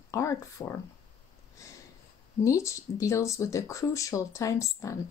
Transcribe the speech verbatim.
art form. Nietzsche deals with the crucial time span